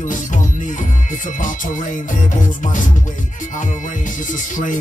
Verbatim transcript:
From me, it's about to rain. There goes my two-way. Out of range, it's a strain.